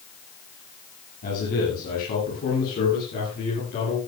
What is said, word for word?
As it is, I shall perform the service after you have done